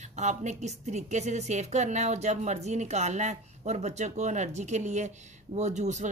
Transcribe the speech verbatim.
आपने किस तरीके से सेव करना है और जब मर्जी निकालना है और बच्चों को एनर्जी के लिए वो जूस